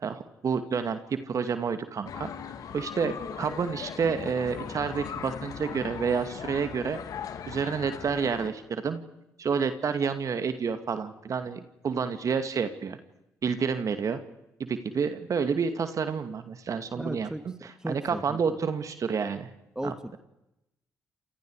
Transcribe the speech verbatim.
Ya, bu dönemki projem oydu kanka. O işte kabın işte e, içerideki basınca göre veya süreye göre üzerine ledler yerleştirdim. İşte o ledler yanıyor, ediyor falan filan. Hani kullanıcıya şey yapıyor, bildirim veriyor gibi gibi. Böyle bir tasarımım var mesela, en son bunu Evet, çok yaptım. güzel. Hani Çok güzel kafanda kanka. oturmuştur yani. Otur. Tamam.